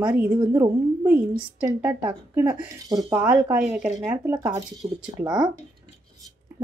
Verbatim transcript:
மாதிரி இது வந்து ரொம்ப இன்ஸ்டண்ட்டாக டக்குன்னு ஒரு பால் காய வைக்கிற நேரத்தில் காய்ச்சி குடிச்சிக்கலாம்.